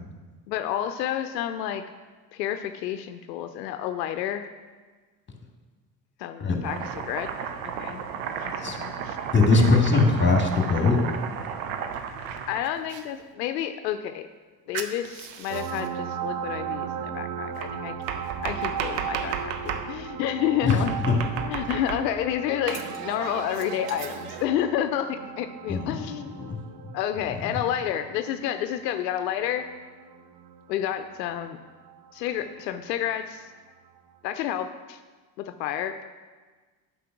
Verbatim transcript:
but also some like purification tools and a lighter, some a Yep. pack of cigarettes. Okay. Did this person crash the boat? I don't think this. Maybe okay. They just might have had just liquid I Vs in their backpack. I think I keep I keep those in my backpack too. Okay, these are like normal everyday items. Like, maybe- okay, and a lighter. This is good. This is good. We got a lighter. We got some cigar some cigarettes. That should help with the fire.